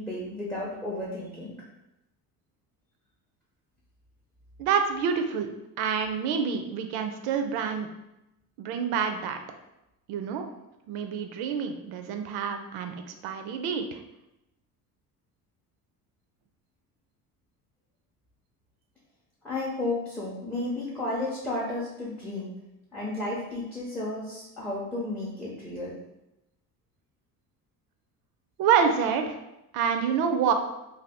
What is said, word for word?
way without overthinking. That's beautiful, and maybe we can still bring, bring back that. You know, maybe dreaming doesn't have an expiry date. I hope so. Maybe college taught us to dream, and life teaches us how to make it real. Well said. And you know what?